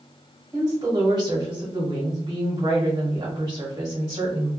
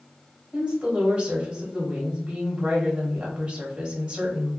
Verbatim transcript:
Hence the lower surface of the wings being brighter than the upper surface in certain